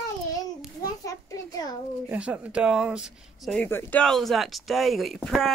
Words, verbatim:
Dress up the dolls. Dress up the dolls. So you've got your dolls out today, you've got your pram.